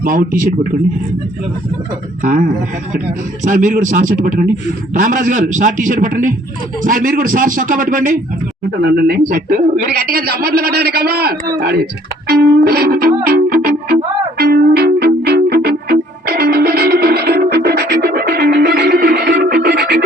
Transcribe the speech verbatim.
మా T shirt పట్టుకోండి sir, మీరు కూడా షార్ట్ షర్ట్ పట్టుకోండి. రామరాజు గారు షార్ట్ టీ షర్ట్ పట్టండి సార్, మీరు కూడా షార్ట్ చొక్కా పట్టుకోండి. షర్ట్ మీరు గట్టిగా జమ్మట్లు పట్టండి కమ్మా.